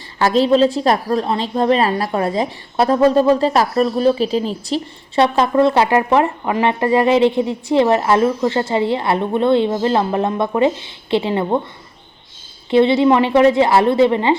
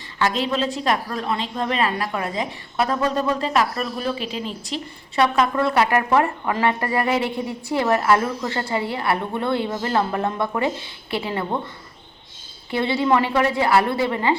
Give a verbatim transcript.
আগেই বলেছি কাঁকরোল অনেকভাবে রান্না করা যায়। কথা বলতে বলতে কাঁকরোলগুলো কেটে নিচ্ছি। সব কাঁকরোল কাটার পর অন্য একটা জায়গায় রেখে দিচ্ছি। এবার আলুর খোসা ছাড়িয়ে আলুগুলোও এইভাবে লম্বা লম্বা করে কেটে নেব। কেউ যদি মনে করে যে আলু দেবে না